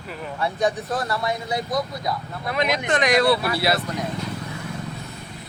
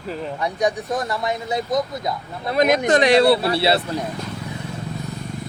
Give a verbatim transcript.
ಅಂಚದ್ದು so ನಮ್ಮ ಏನಿಲ್ಲ ಪೋಪುಜ ನಮ್ಮ ನೆತ್ತಲೆ ಓಪನ್ ಜಾಸ್ತಿ